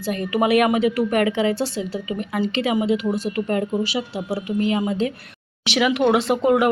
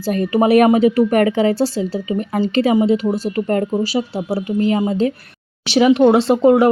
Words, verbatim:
आहे. तुम्हाला यामध्ये तूप ॲड करायचं असेल तर तुम्ही आणखी त्यामध्ये थोडंसं तूप ॲड करू शकता, परंतु मी यामध्ये मिश्रण थोडंसं कोरडं